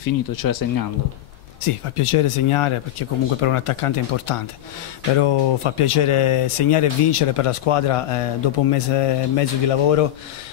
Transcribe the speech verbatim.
Finito, cioè segnando? Sì, fa piacere segnare perché comunque per un attaccante è importante, però fa piacere segnare e vincere per la squadra eh, dopo un mese e mezzo di lavoro.